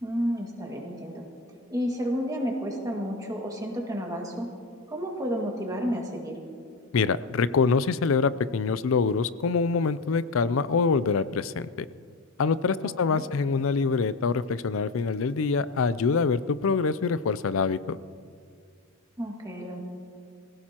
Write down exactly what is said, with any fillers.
Mm, está bien, entiendo. Y si algún día me cuesta mucho o siento que no avanzo, ¿cómo puedo motivarme a seguir? Mira, reconoce y celebra pequeños logros como un momento de calma o de volver al presente. Anotar estos Ok. avances en una libreta o reflexionar al final del día ayuda a ver tu progreso y refuerza el hábito. Ok,